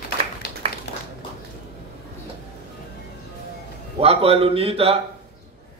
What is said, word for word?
wako aloniita